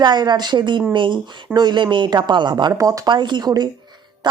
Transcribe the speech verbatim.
রায়ের আর সেদিন নেই, নইলে মেয়েটা পালাবার পথ পায় কি করে।